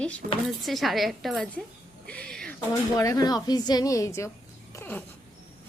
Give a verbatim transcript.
মনে হচ্ছে সাড়ে আটটা বাজে। আমার বর এখন অফিস যায়নি, এই যে